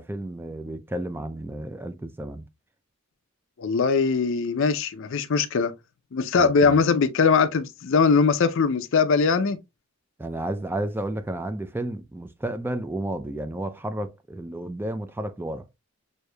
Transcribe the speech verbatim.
فيلم بيتكلم عن آلة الزمن. والله ماشي، مفيش مشكلة. مستقبل يعني مثلا بيتكلم عن آلة الزمن اللي هم سافروا للمستقبل يعني. يعني عايز عايز اقول لك انا عندي فيلم مستقبل وماضي، يعني هو اتحرك لقدام واتحرك لورا.